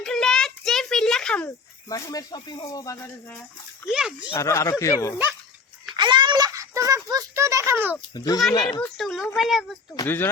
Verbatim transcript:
যে পিল্লা খামু মাহিমের শপিং হবো বাজারে যায় আর আর কি হবো আলো আমরা তোমার বস্তু দেখামু দোকানের বস্তু মোবাইলের বস্তু দুইজন